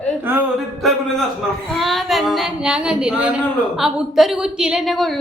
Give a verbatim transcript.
ഞാൻ കണ്ടിരുന്നു ആ പുട്ടൊരു കുറ്റിയിൽ തന്നെ കൊള്ളു.